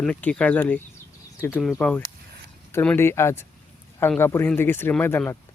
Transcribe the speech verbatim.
नक्की काय झाले ते तुम्ही पाहूया. तर म्हणजे आज अंगापूर हिंद केसरी मैदानात